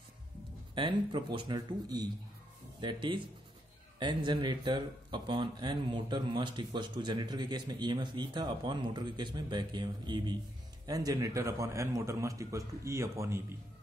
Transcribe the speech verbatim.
n proportional to E, that is n generator upon n motor must equal to, generator के case में E M F E था upon motor के case में back E M F E B, n generator upon n motor must equal to E upon E B।